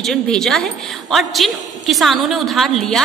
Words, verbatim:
agent भेजा है और जिन किसानों ने उधार लिया